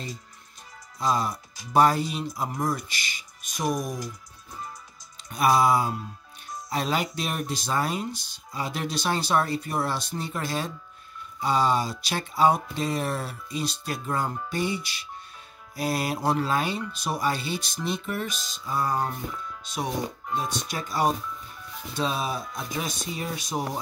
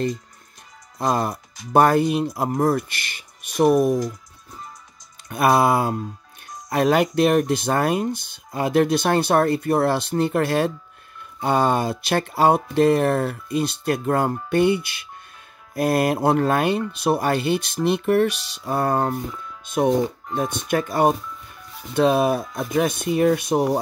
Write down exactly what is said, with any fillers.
uh, buying a merch. So um, I like their designs. Uh, their designs are, if you're a sneakerhead, uh, check out their Instagram page and online. So I hate sneakers. Um, so let's check out the address here. So